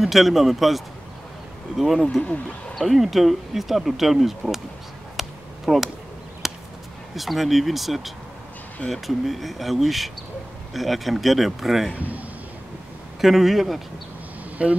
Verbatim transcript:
You tell him I'm a pastor, the one of the Uber. I didn't even tell, he started to tell me his problems. Problem. This man even said uh, to me, I wish uh, I can get a prayer. Can you hear that?